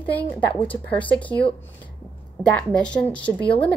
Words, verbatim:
anything that were to persecute that mission should be eliminated.